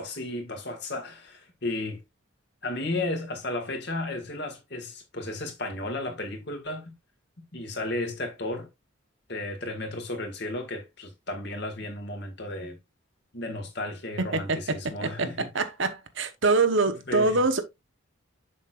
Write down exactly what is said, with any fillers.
Sí, pasó hasta... Y a mí es, hasta la fecha es de las, es, pues es española la película y sale este actor de Tres metros sobre el cielo que pues, también las vi en un momento de, de nostalgia y romanticismo. Todos los, Sí. todos